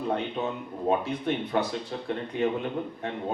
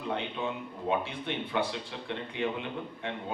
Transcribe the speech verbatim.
light on what is the infrastructure currently available and what